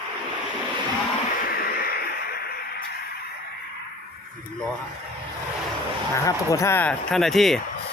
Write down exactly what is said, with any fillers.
ล้อนะครับทุกคนถ้าท่านใดที่